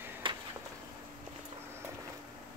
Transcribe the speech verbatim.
(no speech)